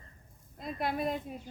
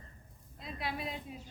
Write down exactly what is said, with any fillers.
எனக்கு கம்மி